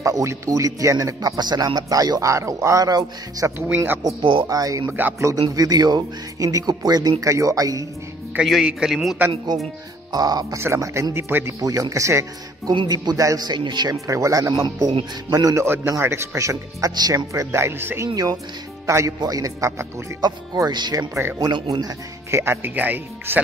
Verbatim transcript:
Paulit-ulit yan na nagpapasalamat tayo araw-araw. Sa tuwing ako po ay mag-upload ng video, hindi ko pwedeng kayo ay kayo'y kalimutan kong uh, pasalamatan. Hindi pwede po yun. Kasi kung di po dahil sa inyo, syempre wala naman pong manunood ng Heart Expression. At syempre dahil sa inyo, tayo po ay nagpapatuloy. Of course, syempre, unang-una kay Ate Guy.